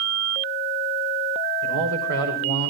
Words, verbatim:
And all the crowd of one